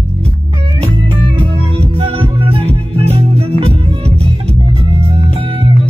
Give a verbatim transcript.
(no speech)